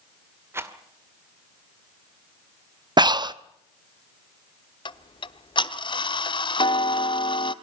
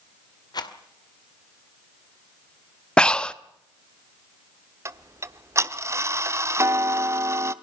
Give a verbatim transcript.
(no speech)